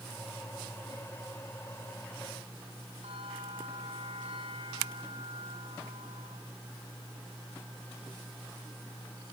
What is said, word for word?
(no speech)